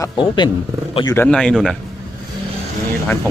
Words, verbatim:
โอ้เป็นเอาอยู่ด้านในนู่นนะนี่ร้านของ